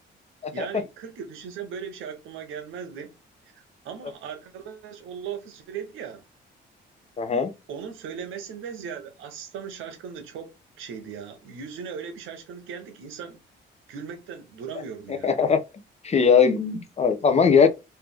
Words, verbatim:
Efendim? Yani kırk yıl düşünsem böyle bir şey aklıma gelmezdi. Ama arkadaş o lafı söyledi ya. Aha. Onun söylemesinden ziyade asistanın şaşkınlığı çok şeydi ya. Yüzüne öyle bir şaşkınlık geldi ki insan gülmekten duramıyordu ya. Ya ama gel